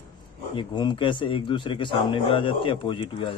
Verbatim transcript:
ये घूम के से एक दूसरे के सामने भी आ जाती है, अपोजिट भी आ जाती है।